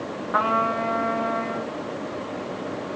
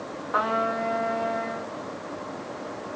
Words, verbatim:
(no speech)